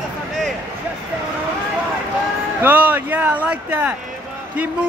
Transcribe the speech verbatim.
Good, yeah, I like that. Keep moving.